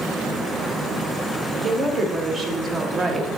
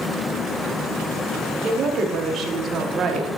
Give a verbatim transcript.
The weather version is all right.